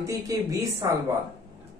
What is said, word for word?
के बीस साल बाद